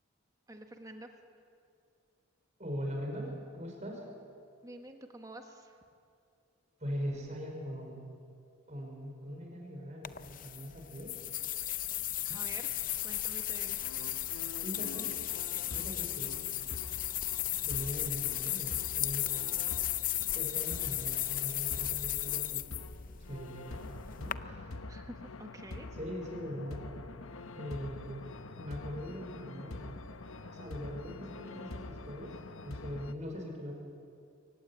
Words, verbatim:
Hola Fernando, Hola Brenda, ¿cómo estás? dime, ¿tú cómo vas? Pues hay algo con, con una idea medio rara que, que me ha salido. A ver, cuéntame te digo. Fíjate, fíjate que, que yo en mi familia soy, pues somos en la, en la gran familia, soy el único, soy el único. Ok, Sí, sí, de verdad. Eh, la familia de mi mamá, o sea, de verdad tenemos muchas historias. No sé, no sé si tú,